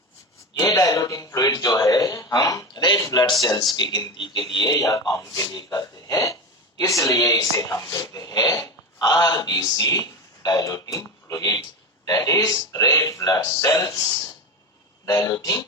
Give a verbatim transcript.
ये diluting fluid जो है हम रेड ब्लड सेल्स की गिनती के लिए या काउंट के लिए करते हैं, इसलिए इसे हम कहते हैं RBC diluting fluid, that is red blood cells diluting